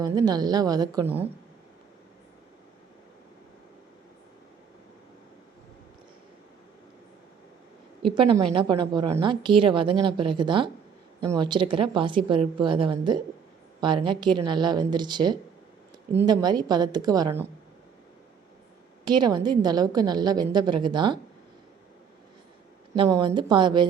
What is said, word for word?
வந்து நல்லா வதக்கணும். இப்போ நம்ம என்ன பண்ண போகிறோம்னா, கீரை வதங்கின பிறகு தான் நம்ம வச்சுருக்கிற பாசிப்பருப்பு அதை வந்து பாருங்கள், கீரை நல்லா வெந்துருச்சு. இந்த மாதிரி பதத்துக்கு வரணும். கீரை வந்து இந்த அளவுக்கு நல்லா வெந்த பிறகு தான் நம்ம வந்து பா வெ